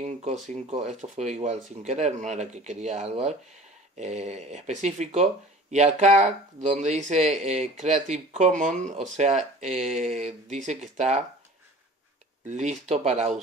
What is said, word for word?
cinco, cinco, esto fue igual sin querer, no era que quería algo eh, específico. Y acá, donde dice eh, Creative Commons, o sea, eh, dice que está listo para usar.